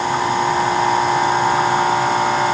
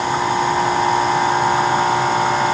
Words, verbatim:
(no speech)